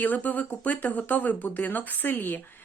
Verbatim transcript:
Хотіли би ви купити готовий будинок в селі,